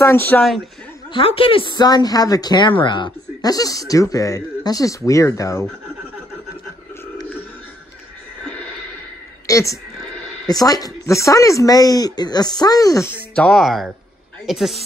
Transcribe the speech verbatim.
Sunshine. How can a sun have a camera? That's just stupid. That's just weird, though. It's, it's like the sun is made. The sun is a star. It's a